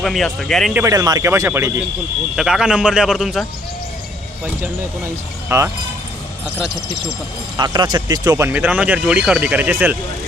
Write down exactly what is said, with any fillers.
कमी जास्त गॅरंटी भेटेल मार्के बशा पडेल. तर काका नंबर द्या बरं तुमचा. पंच्याण्णव एकोणावीस हां अकरा छत्तीस चोपन्न अकरा छत्तीस चोपन्न. मित्रांनो जर जोडी खरेदी करायची असेल